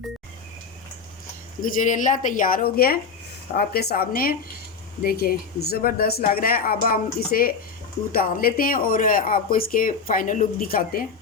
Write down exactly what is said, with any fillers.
गजरेला तैयार हो गया आपके सामने, देखें ज़बरदस्त लग रहा है। अब हम इसे उतार लेते हैं और आपको इसके फाइनल लुक दिखाते हैं।